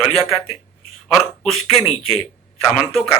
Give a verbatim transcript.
तौलिया कहते हैं, और उसके नीचे सामंतों का